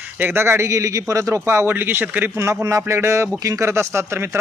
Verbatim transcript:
एकदा गाडी गेली की परत रोपं आवडली की शेतकरी पुन्हा पुन्हा आपल्याकडे बुकिंग करत असतात. तर मित्र